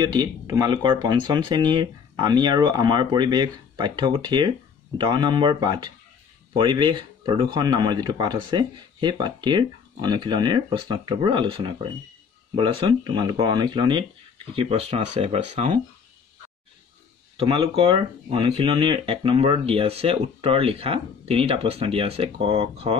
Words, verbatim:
তোমালোকৰ পঞ্চম শ্ৰেণীৰ আমি আৰু আমাৰ পৰিৱেশ পাঠ্যপুথিৰ দহ নম্বৰ পাঠ পৰিৱেশ প্ৰদূষণ নামৰ যেটো পাঠ আছে সেই পাঠটিৰ অনুশীলনীৰ প্ৰশ্নোত্তৰবোৰ আলোচনা কৰিম বলাচোন তোমালোকৰ অনুশীলনীত কি কি প্ৰশ্ন আছে এবাৰ চাও তোমালোকৰ অনুশীলনীৰ এক নম্বৰত দিয়া আছে উত্তৰ লিখা তিনিটা প্ৰশ্ন দিয়া আছে ক খ